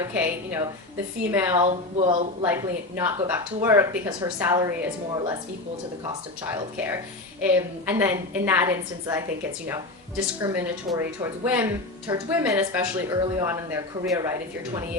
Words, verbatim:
Okay, you know, the female will likely not go back to work because her salary is more or less equal to the cost of childcare. Um, and then in that instance, I think it's, you know, discriminatory towards women, towards women, especially early on in their career, right? If you're twenty-eight